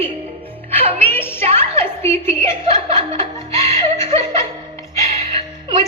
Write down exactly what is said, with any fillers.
हमेशा हंसती थी।